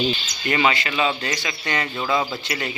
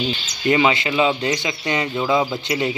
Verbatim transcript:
ये माशाल्लाह आप देख सकते हैं जोड़ा बच्चे लेके